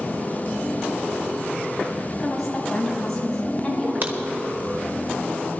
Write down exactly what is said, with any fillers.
Kamusta ka? And you?